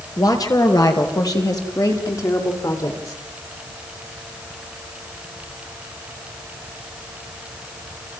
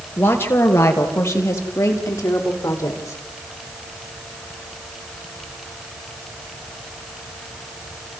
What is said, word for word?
Watch her arrival, for she has great and terrible projects.